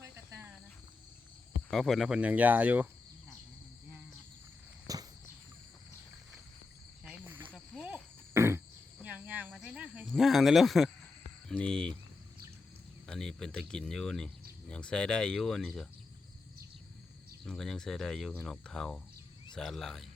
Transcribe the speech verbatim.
เขาฝนนะฝนยังยาอยู่ใช้หมูอยู่กับผู้ย่างย่างมาได้นะย่างได้แล้วนี่อันนี้เป็นตะกินอยู่นี่ยังใช้ได้อยู่นี่เชียวมันก็ยังใช้ได้อยู่นกเทาสาลาย